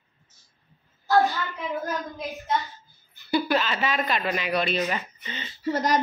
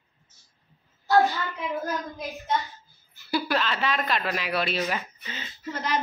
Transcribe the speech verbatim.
आधार card बना दूंगा इसका। आधार कार्ड बनाएगा और योगा।